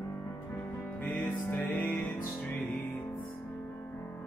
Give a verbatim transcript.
Paved streets